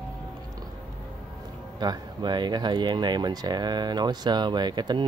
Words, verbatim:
Rồi về cái thời gian này mình sẽ nói sơ về cái tính